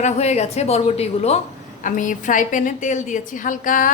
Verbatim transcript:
করা হয়ে গেছে বরবটিগুলো। আমি ফ্রাই প্যানে তেল দিয়েছি হালকা